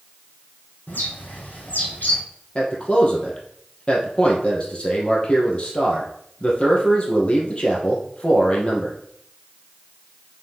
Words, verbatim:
At the close of it, at the point, that is to say, marked here with a star, the Thurifers will leave the chapel for a number.